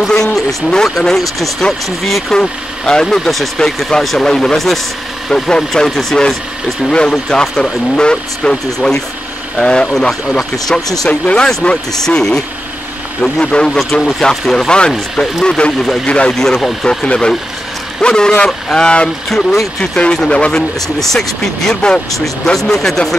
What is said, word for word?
It's not an ex-construction vehicle, uh, no disrespect if that's your line of business, but what I'm trying to say is it's been well looked after and not spent its life uh, on, a, on a construction site. Now that's not to say that you builders don't look after your vans, but no doubt you've got a good idea of what I'm talking about. One owner, um, late two thousand eleven, it's got the six speed gearbox, which does make a difference.